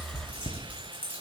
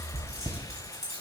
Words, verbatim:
(no speech)